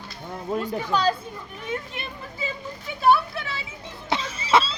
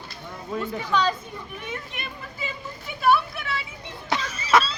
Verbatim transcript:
हाँ वो उसके पास ही उसके मुझसे मुझसे काम करानी थी।